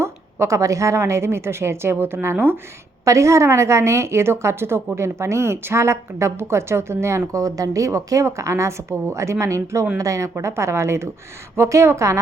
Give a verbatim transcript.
ఒక పరిహారం అనేది మీతో షేర్ చేయబోతున్నాను. పరిహారం అనగానే ఏదో ఖర్చుతో కూడిన పని, చాలా డబ్బు ఖర్చు అవుతుంది అనుకోవద్దండి. ఒకే ఒక అనాస పువ్వు, అది మన ఇంట్లో ఉన్నదైనా కూడా పర్వాలేదు. ఒకే ఒక అనా